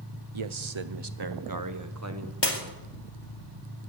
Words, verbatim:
Yes, said Miss Berengaria, climbing.